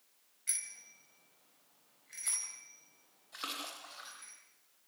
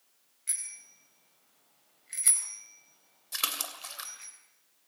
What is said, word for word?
(no speech)